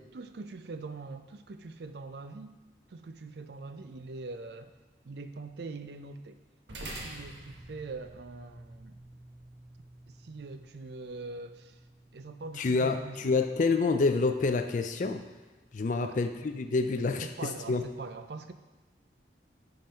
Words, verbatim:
tout ce que tu fais dans, tout ce que tu fais dans la vie, tout ce que tu fais dans la vie, il est, euh, il est compté, il est noté. Et si tu fais euh, un, si euh, tu, euh, et ça part du Tu as, tu as tellement développé la question, je me rappelle plus du début de la c'est pas grave, question. c'est pas grave, parce que